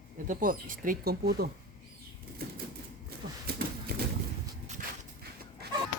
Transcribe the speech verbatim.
Ito po, straight comb po to.